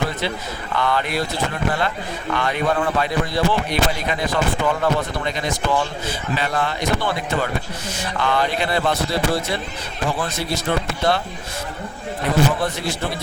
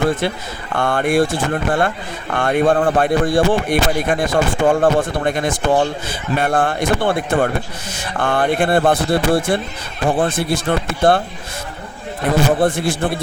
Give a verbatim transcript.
রয়েছে। আর এই হচ্ছে ঝুলন মেলা। আর এবার আমরা বাইরে বেরিয়ে যাবো। এবার এখানে সব স্টলরা বসে, তোমরা এখানে স্টল মেলা এসব তোমরা দেখতে পারবে। আর এখানে বাসুদেব রয়েছেন, ভগবান শ্রীকৃষ্ণর পিতা, এবং ভগবান শ্রীকৃষ্ণকে